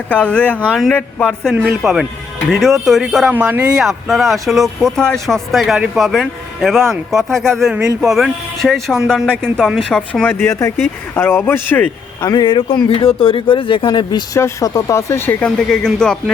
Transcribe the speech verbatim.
কাজে hundred percent মিল পাবেন। Video তৈরি করা মানেই আপনারা আসলে কোথায় সস্তায় গাড়ি পাবেন এবং কথা কাজে মিল পাবেন সেই সন্ধানটা কিন্তু আমি সব সময় দিয়ে থাকি। আর অবশ্যই আমি এরকম ভিডিও তৈরি করি যেখানে বিশ্বাস সততা আছে, সেখান থেকে কিন্তু আপনি